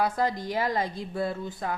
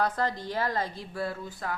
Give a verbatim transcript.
Rasa dia lagi berusaha